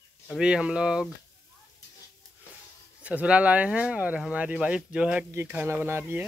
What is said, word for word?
अभी हम लोग ससुराल आए हैं और हमारी वाइफ जो है कि खाना बना रही है।